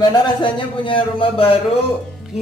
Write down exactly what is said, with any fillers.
Gimana rasanya punya rumah baru?